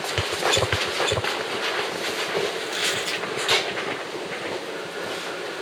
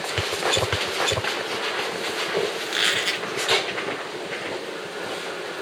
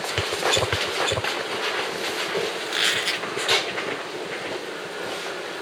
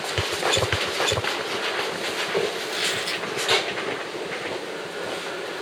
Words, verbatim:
(no speech)